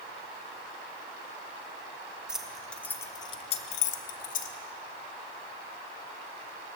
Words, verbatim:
(no speech)